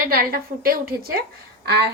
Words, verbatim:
ডালটা ফুটে উঠেছে আর